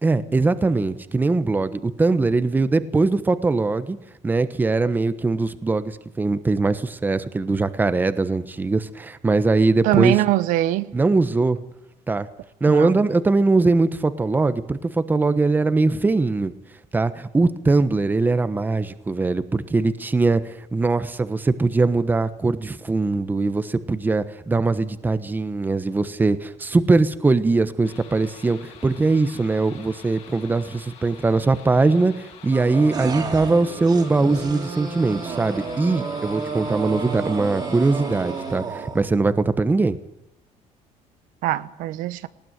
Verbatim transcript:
É, exatamente, que nem um blog. O Tumblr, ele veio depois do Fotolog, né, que era meio que um dos blogs que fe- fez mais sucesso, aquele do jacaré das antigas, mas aí Também depois não usei. não usou, tá? Não, eu, Não. tam- eu também não usei muito o Fotolog, porque o Fotolog ele era meio feinho, tá? O Tumblr, ele era mágico, velho, porque ele tinha, nossa, você podia mudar a cor de fundo, e você podia dar umas editadinhas, e você super escolhia as coisas que apareciam, porque é isso, né? o- Você convidava as pessoas para entrar na sua página, e aí ali tava o seu baúzinho de sentimentos, sabe? E eu vou te contar uma novidade, uma curiosidade, tá? Mas você não vai contar pra ninguém. Tá, pode deixar.